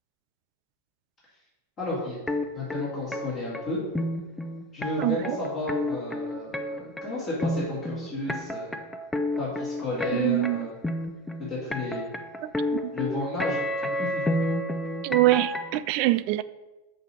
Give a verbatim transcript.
Alors, Ian, maintenant qu'on se connaît un peu, je veux vraiment Ouais. savoir euh, comment s'est passé ton cursus, euh, ta vie scolaire, euh, peut-être les, le bon âge. Ouais.